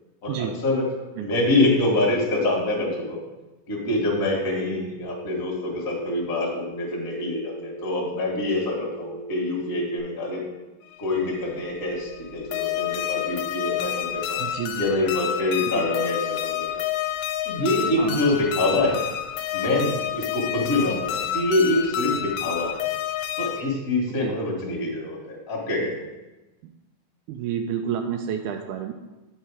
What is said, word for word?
और जी। अक्सर मैं भी एक दो बार इसका सामना कर चुका हूँ, क्योंकि जब मैं कहीं अपने दोस्तों के साथ कभी बाहर घूमने-फिरने के लिए जाते हैं, तो अब मैं भी ऐसा करता हूँ कि यूपीआई पेमेंट अरे कोई दिक्कत नहीं है, कैश की क्या ज़रूरत है, मेरे पास यूपीआई है, मैं कर देता हूँ जी, जी। या मेरे पास क्रेडिट कार्ड है, मैं इससे कर देता हूँ। ये एक हाँ, जो दिखावा है, मैं इसको खुद भी मानता हूँ कि ये एक सिर्फ़ दिखावा है और इस चीज़ से हमें बचने की ज़रूरत है। आप क्या कहते हैं? जी, बिल्कुल आपने सही कहा इस बारे में।